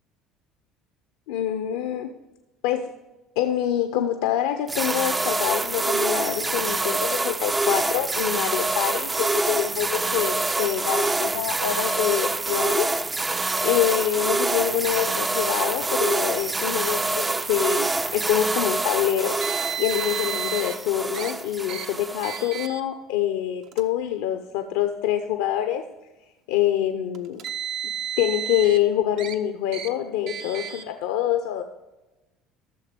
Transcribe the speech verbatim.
Mm, pues en mi computadora yo tengo descargados los emuladores de Nintendo sesenta y cuatro y Mario Party, que es el juego que, que analiza hojas de historia. Eh, no sé si alguna vez has jugado, pero la verdad es un juego que es como como un tablero y eliges el número de turnos y después de cada turno eh, tú y los otros tres jugadores em, tienen que jugar un minijuego de todos contra todos o